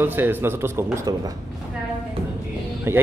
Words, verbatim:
Entonces nosotros con gusto, ¿verdad? Claro que sí.